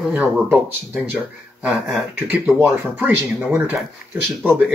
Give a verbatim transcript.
you know, where boats and things are, uh, uh, to keep the water from freezing in the wintertime. This is above the